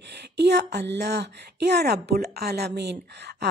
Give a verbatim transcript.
Ya Allah, Ya Rabbul Alamin,